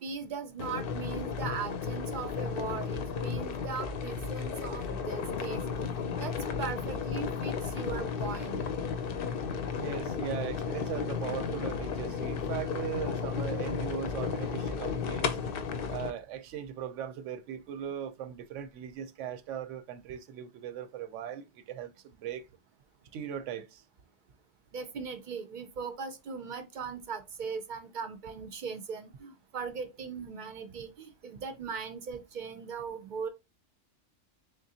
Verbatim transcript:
Peace does not mean the absence of a war, it means the presence of justice. That perfectly fits your point. Yes, yeah, experience has the power to learning just. In fact, uh, some uh, N G Os, organization, companies, uh, exchange programs where people uh, from different religions, caste, or uh, countries live together for a while. It helps break stereotypes. Definitely, we focus too much on success and compensation, forgetting humanity. If that mindset change the whole